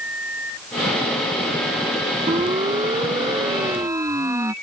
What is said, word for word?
(no speech)